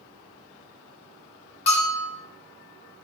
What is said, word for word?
(no speech)